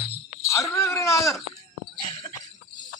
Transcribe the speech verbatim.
Arunagirinathar